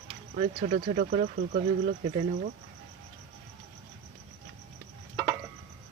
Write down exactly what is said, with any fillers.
আমি ছোট ছোট করে ফুলকপিগুলো কেটে নেব।